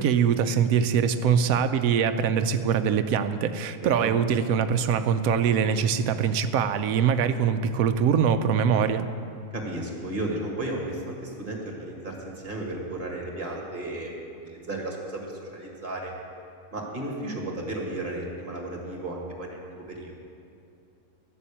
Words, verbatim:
che aiuta a sentirsi responsabili e a prendersi cura delle piante, però è utile che una persona controlli le necessità principali, magari con un piccolo turno o promemoria. Capisco, io diciamo poi ho visto anche studenti organizzarsi insieme per curare le piante e utilizzare la scusa per socializzare, ma in ufficio può davvero migliorare il clima lavorativo anche poi nel lungo periodo.